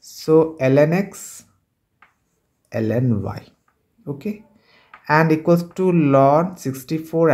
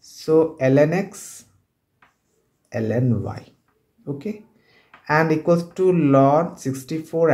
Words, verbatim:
So ln x ln y, okay, and equals to ln sixty-four